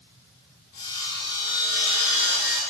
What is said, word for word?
(no speech)